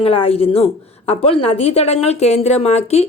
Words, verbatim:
ായിരുന്നു. അപ്പോൾ നദീതടങ്ങൾ കേന്ദ്രമാക്കി